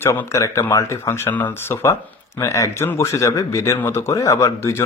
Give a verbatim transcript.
চমৎকার একটা multi functional sofa, মানে একজন বসে যাবে বেডের মতো করে, আবার দুইজন